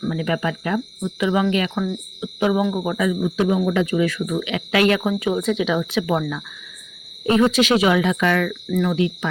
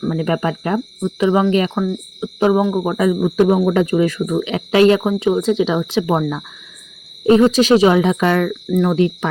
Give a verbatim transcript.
মানে ব্যাপারটা। উত্তরবঙ্গে এখন উত্তরবঙ্গ গোটা উত্তরবঙ্গটা জুড়ে শুধু একটাই এখন চলছে, যেটা হচ্ছে বন্যা। এই হচ্ছে সেই জলঢাকার নদীর